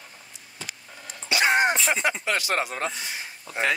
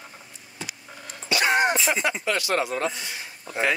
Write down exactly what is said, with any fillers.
Jeszcze raz, dobra? Okej. Okay.